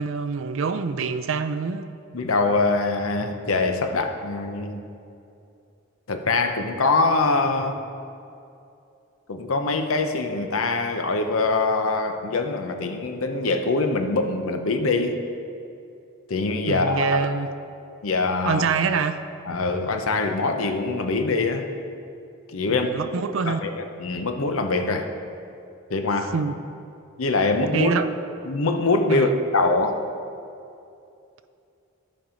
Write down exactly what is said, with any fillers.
Nguồn vốn nguồn tiền sao nữa. Biết đâu uh, trời sắp đặt. Thực ra cũng có cũng có mấy cái suy người ta gọi uh, vấn là mà tiền tính về cuối mình bùm mình biến đi thì giờ yeah. giờ on-site hết à? Ừ, on-site remote gì cũng là biến đi á, kiểu em mất mút quá ha. Ừ, mất mút làm việc rồi thiệt mà. Ừ. Với lại mất mút mất mút build đầu